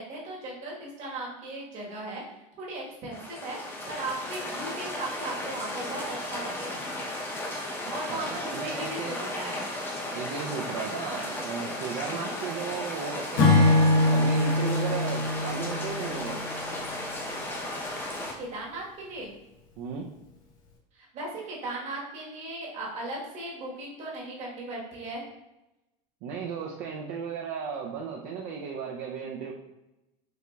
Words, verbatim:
तो जंगल क्रिस्टा नाम की एक जगह है, थोड़ी एक्सपेंसिव है पर आपके व्यू के हिसाब से आपको वहाँ पर बहुत अच्छा लगेगा और वहाँ पर घूमने के लिए केदारनाथ के लिए वैसे केदारनाथ के लिए अलग से बुकिंग तो नहीं करनी पड़ती है। नहीं तो उसके एंट्री वगैरह बंद होते हैं ना कई कई बार के, अभी एंट्री